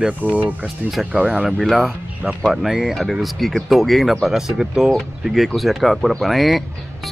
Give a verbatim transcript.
Dia aku casting cakap kan, alhamdulillah dapat naik, ada rezeki ketuk geng, dapat rasa ketuk tiga ekor cakap aku dapat naik.